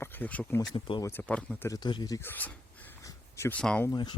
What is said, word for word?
парк, якщо комусь не подобається парк на території Ріксоса. Чи в сауну, якщо